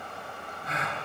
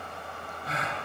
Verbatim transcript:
(no speech)